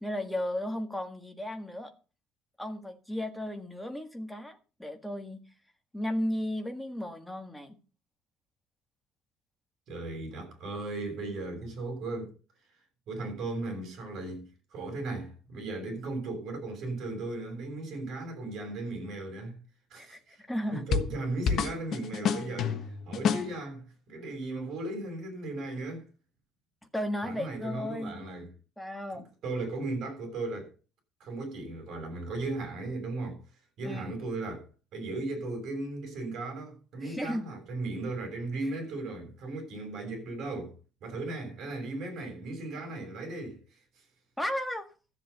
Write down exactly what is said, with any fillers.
nên là giờ tôi không còn gì để ăn nữa. Ông phải chia tôi nửa miếng xương cá để tôi nhâm nhi với miếng mồi ngon này. Trời đất ơi, bây giờ cái số của của thằng Tôm này sao lại khổ thế này? Bây giờ đến con chuột nó còn xem thường tôi nữa, đến miếng xiên cá nó còn dành lên miệng mèo nữa. Chuột dành miếng xiên cá lên miệng mèo, bây giờ hỏi chứ ra cái điều gì mà vô lý hơn cái điều này nữa. Tôi nói vậy thôi. Các bạn là sao? Tôi là có nguyên tắc của tôi là không có chuyện gọi là mình có giới hạn ấy, đúng không? Giới ừ. hạn của tôi là phải giữ cho tôi cái cái xương cá đó, cái miếng cá mà trên miệng tôi rồi, trên rim mép tôi rồi, không có chuyện bại giật được đâu. Bà thử nè, đây là rim mép này, miếng xương cá này, lấy đi.